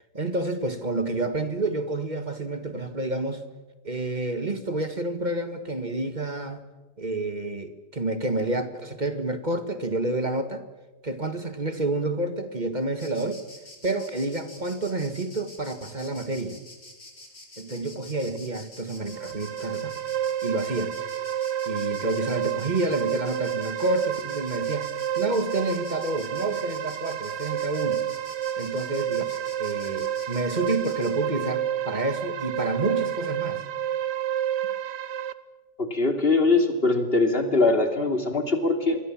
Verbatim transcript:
Entonces, pues con lo que yo he aprendido, yo cogía fácilmente, por ejemplo, digamos, eh, listo, voy a hacer un programa que me diga, eh, que me, que me lea, que saque el primer corte, que yo le doy la nota, que cuánto saqué en el segundo corte, que yo también se la Sí, sí, doy, sí, sí, sí, pero que diga cuánto necesito para pasar la materia. Entonces yo cogía y decía, entonces marica, así, ta, ta, ta, y lo hacía. Y entonces yo solamente cogía, le metía la nota del primer corte, entonces me decía, no, usted necesita dos, no, usted necesita cuatro, usted necesita uno. Entonces, digamos, eh, me es útil porque lo puedo utilizar para eso y para muchas cosas más. Ok, ok, oye, súper interesante. La verdad es que me gusta mucho porque